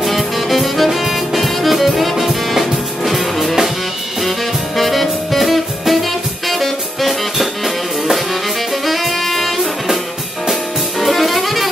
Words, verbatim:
(no speech)